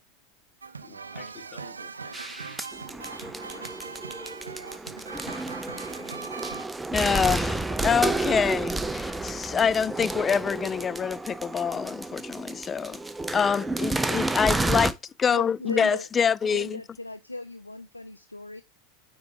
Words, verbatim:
I actually fell into it. Yeah. Okay. I don't think we're ever going to get rid of pickleball, unfortunately. So, um, I'd like to go. Yes, Debbie.